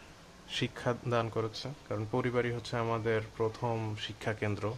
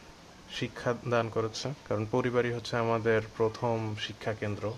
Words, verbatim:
শিক্ষা দান করেছে, কারণ পরিবারই হচ্ছে আমাদের প্রথম শিক্ষা কেন্দ্র।